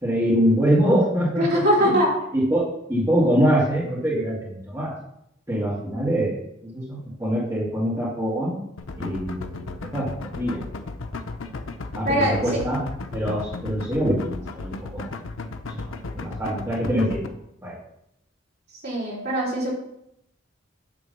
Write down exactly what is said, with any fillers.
freír un huevo y, po y poco más, ¿eh? No te creas que mucho más. Pero al final es, es eso, ponerte, ponerte a fuego y empezar a hacer. A ver, te cuesta, sí. pero, pero sí, un poco más. ¿Qué te decir? Vale. Sí, pero si